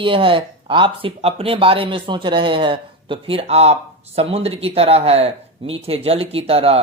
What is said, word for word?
ये है आप सिर्फ अपने बारे में सोच रहे हैं तो फिर आप समुद्र की तरह है, मीठे जल की तरह।